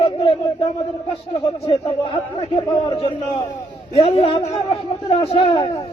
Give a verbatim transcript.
আমাদের কষ্ট হচ্ছে, তবে আপনাকে পাওয়ার জন্য আল্লাহ আপনার রহমতের আশায়